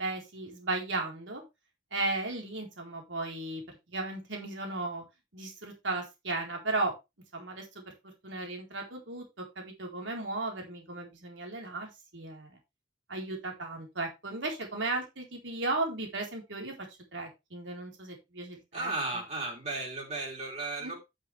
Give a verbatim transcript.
pesi sbagliando, e lì insomma poi praticamente mi sono distrutta la schiena. Però, insomma, adesso per fortuna è rientrato tutto, ho capito come muovermi, come bisogna allenarsi e aiuta tanto, ecco. Invece come altri tipi di hobby, per esempio io faccio trekking, non so se ti piace il trekking. Ah, ah, bello, bello. La Mh. lo